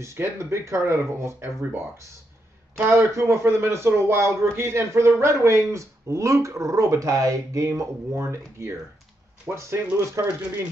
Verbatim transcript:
She's getting the big card out of almost every box. Tyler Kuma for the Minnesota Wild rookies. And for the Red Wings, Luc Robitaille, game-worn gear. What Saint Louis card is going to be in